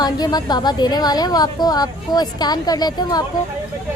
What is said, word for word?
मांगिए मत, बाबा देने वाले हैं। वो आपको आपको स्कैन कर लेते हैं, वो आपको